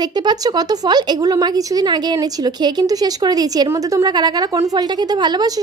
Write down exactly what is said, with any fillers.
দেখতে পাচ্ছ কত ফল, এগুলো মা কিছুদিন আগে এনেছিল, খেয়ে কিন্তু শেষ করে দিয়েছি। এর মধ্যে তোমরা কারা কারা কোন ফলটা খেতে ভালোবাসো